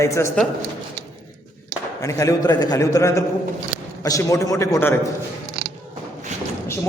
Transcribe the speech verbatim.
जायचं असतं आणि खाली उतरायचं. खाली उतरल्यानंतर खूप असे मोठे मोठे कोठार आहेत. असे